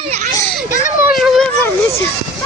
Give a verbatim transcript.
Я не можу вивернутися.